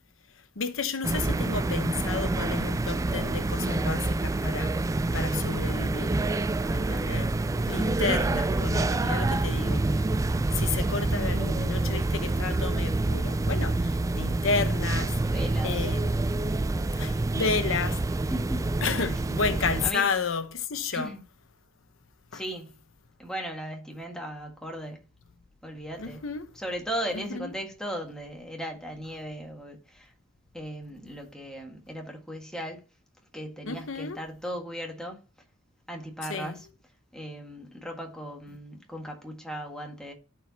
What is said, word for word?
Viste, yo no sé si tengo pensado cuál es mi top ten de cosas básicas para, para sobrevivir interna, porque es lo que te digo. Si se corta de noche, viste que estaba todo medio, bueno, linternas, velas, eh, velas buen calzado, qué sé yo. Sí, bueno, la vestimenta acorde, olvídate. Uh-huh. Sobre todo en ese uh-huh. contexto donde era la nieve o eh, lo que era perjudicial, que tenías uh-huh. que estar todo cubierto, antiparras, sí. eh, ropa con, con capucha, guante.